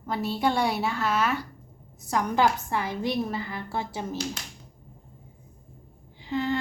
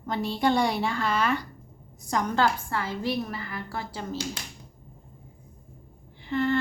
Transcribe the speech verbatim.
วันนี้ก็เลยนะคะสำหรับสายวิ่งนะคะก็จะมีห้า